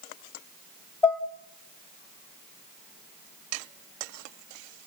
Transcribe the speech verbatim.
(no speech)